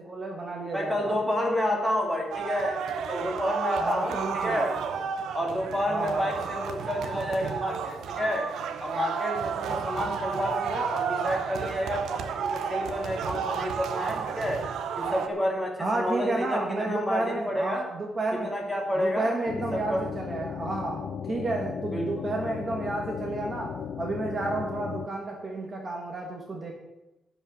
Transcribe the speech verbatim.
बोले बना लिया। मैं कल दोपहर में आता हूँ भाई, ठीक है? तो दोपहर में आता हूँ, ठीक है? और दोपहर में बाइक से उठकर चला जाएगा मार्केट, ठीक है? और मार्केट में अपना सामान खरीदा देगा और डिसाइड कर लिया जाएगा सही करना है कौन सा नहीं करना है, ठीक है? इन सब के बारे में अच्छे से नॉलेज देगा, कितना मार्जिन पड़ेगा, दोपहर कितना क्या पड़ेगा, दोपहर में एकदम याद से चले आए। हाँ ठीक है, तो दोपहर में एकदम याद से चले आना। अभी मैं जा रहा हूँ, थोड़ा दुकान का पेंट का काम हो रहा है तो उसको देख